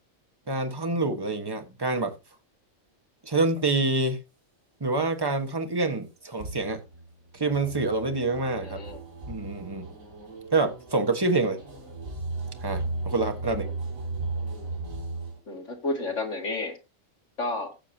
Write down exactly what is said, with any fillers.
การท่อนลูปอะไรอย่างเงี้ยการแบบใช้ดนตรีหรือว่าการท่อนเอื้อนของเสียงอ่ะคือมันสื่ออารมณ์ได้ดีมากๆครับอืมอืมอืมอืมก็แบบสมกับชื่อเพลงเลยอ่าขอบคุณละครับอันดับหนึ่งอืมถ้าพูดถึงอันดับหนึ่งนี่ก็